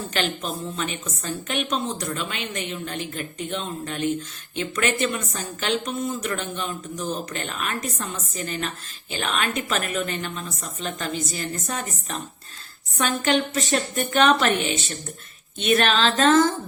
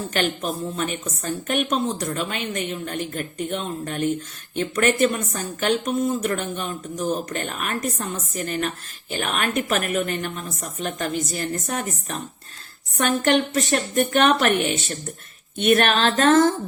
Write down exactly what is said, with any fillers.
సంకల్పము, మన యొక్క సంకల్పము దృఢమైనదై ఉండాలి, గట్టిగా ఉండాలి. ఎప్పుడైతే మన సంకల్పము దృఢంగా ఉంటుందో అప్పుడు ఎలాంటి సమస్యనైనా ఎలాంటి పనిలోనైనా మనం సఫలత విజయాన్ని సాధిస్తాం. సంకల్ప శబ్ద కా పర్యాయ శబ్ద ఇరాదా